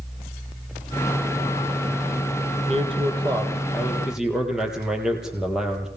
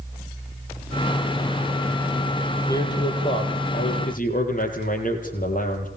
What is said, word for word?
Near two o'clock, I was busy organizing my notes in the lounge.